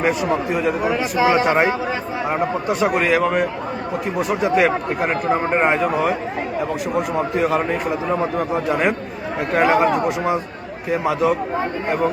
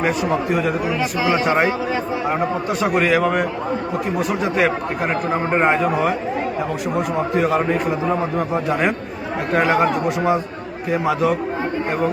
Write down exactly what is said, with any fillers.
সমাপ্তি হয়ে যাতে কোনো বিশৃঙ্খলা ছাড়াই। আর আমরা প্রত্যাশা করি এভাবে প্রতি বছর যাতে এখানে টুর্নামেন্টের আয়োজন হয় এবং সফল সমাপ্তি হয়, কারণ এই খেলাধুলার মাধ্যমে আপনারা জানেন একটা এলাকার যুব সমাজকে মাদক এবং